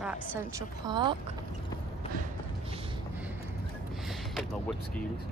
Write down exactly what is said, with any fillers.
We're at Central Park. My whip skis.